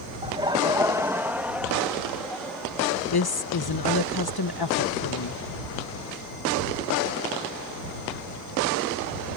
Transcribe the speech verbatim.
This is an unaccustomed effort for me.